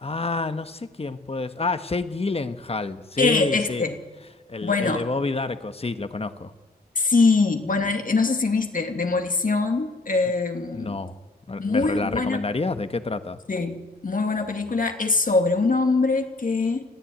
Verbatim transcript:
Ah, no sé quién puede ser. Ah, Jake Gyllenhaal. Eh, Sí, sí. este. El, el de Bueno, Bobby Darko, sí, lo conozco. sí, bueno, eh, no sé si viste Demolición, eh, No. ¿Me muy la buena, recomendarías? ¿De qué trata? sí, muy buena película. Es sobre un hombre que